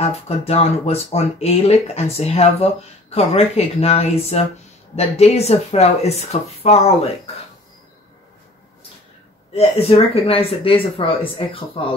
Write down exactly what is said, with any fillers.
Africa done was oneerlijk en ze hebben gerecogniseerd dat deze vrouw is gevaarlijk. Ze recognize dat deze vrouw is echt gevaarlijk.